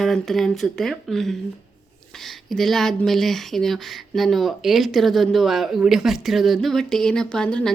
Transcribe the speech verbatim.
ಅಂತಲೇ ಅನಿಸುತ್ತೆ. ಇದೆಲ್ಲ ಆದಮೇಲೆ ಇದು ನಾನು ಹೇಳ್ತಿರೋದೊಂದು ವಿಡಿಯೋ ಬರ್ತಿರೋದೊಂದು, ಬಟ್ ಏನಪ್ಪ ಅಂದ್ರೆ